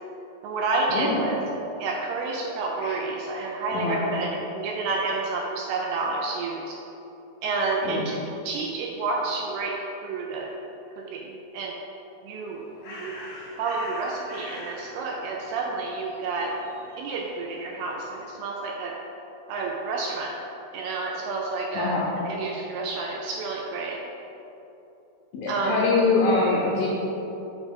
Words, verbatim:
And what I did Mm. was yeah, Curry's Without Worries, I highly Uh-huh. recommend it. You can get it on Amazon for seven dollars used, and it Mm. teach it walks you right through the cooking, and you you follow the recipe in this book, and suddenly you've got Indian food in your house, and it smells like a a restaurant, you know, it smells like a Uh-huh. an Indian food restaurant, it's really great. Eh, how Um do you, um, do